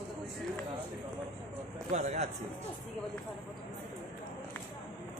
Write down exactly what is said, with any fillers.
Guarda ragazzi. Sto sì che voglio fare la foto con me.